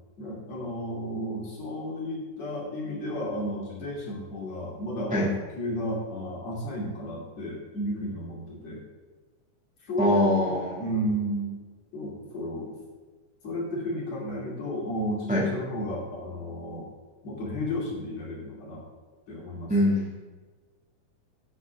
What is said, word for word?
いや、あのーそういった意味では、あの、自転車の方がまだはい。普及があ浅いのかなっていうふうに思ってて、あそういう、うあ、ん、そう、そう、それってふうに考えると、お自転車はい。の方が、あのーもっと平常心でいられるのかなって思います。うん。